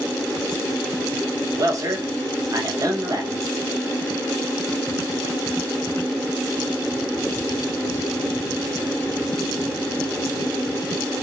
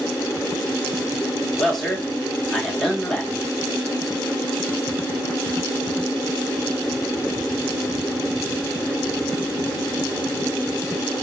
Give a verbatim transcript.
Well, sir, I have done the lap.